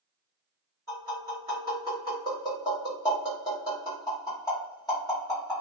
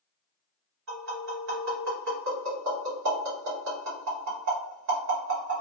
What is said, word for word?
(no speech)